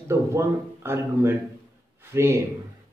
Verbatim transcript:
the one argument frame